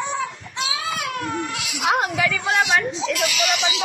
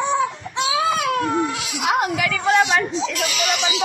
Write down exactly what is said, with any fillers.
Ah, ang gani pala man. Isog pala man.